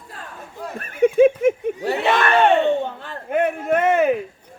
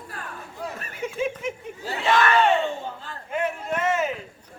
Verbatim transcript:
Very good.